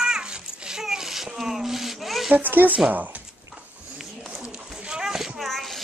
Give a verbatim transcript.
Let's kiss now.